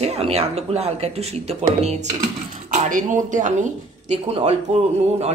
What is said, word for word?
আমি আলুগুলো হালকা একটু সিদ্ধ করে নিয়েছি। আর এর মধ্যে আমি দেখুন অল্প নুন